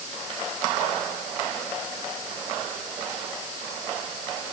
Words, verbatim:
(no speech)